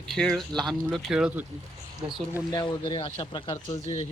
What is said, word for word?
खेळ लहान मुलं खेळत होती, घसरगुंड्या वगैरे अशा प्रकारचं जे